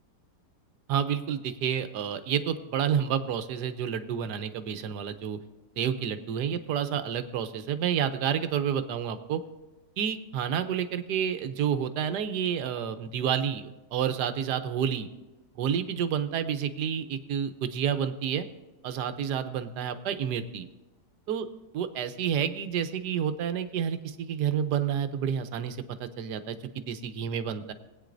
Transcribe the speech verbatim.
हाँ, बिल्कुल देखिए अ, ये तो बड़ा लंबा प्रोसेस है जो लड्डू बनाने का बेसन वाला जो सेव की लड्डू है, ये थोड़ा-सा अलग प्रोसेस है। मैं यादगार के तौर पे बताऊँ आपको कि खाना को लेकर के जो होता है ना ये अ, दिवाली और साथ ही साथ होली, होली पे जो बनता है बेसिकली एक गुजिया बनती है और साथ ही साथ बनता है आपका इमरती। तो वो ऐसी है कि जैसे कि होता है ना कि हर किसी के घर में बन रहा है तो बड़ी आसानी से पता चल जाता है, चूँकि देसी घी में बनता है।